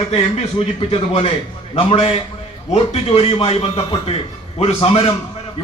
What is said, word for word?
M P സൂചിപ്പിച്ചതുപോലെ നമ്മുടെ vote ചോരിയുമായി ബന്ധപ്പെട്ട് ഒരു സമരം